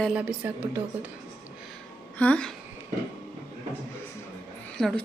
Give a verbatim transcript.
ಎಲ್ಲ ಬಿಸಾಕ್ಬಿಟ್ಟು ಹೋಗೋದು. ಹಾಂ ನೋಡು